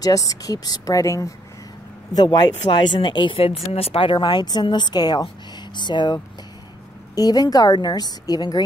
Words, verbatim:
just keep spreading the white flies and the aphids and the spider mites and the scale. So even gardeners, even green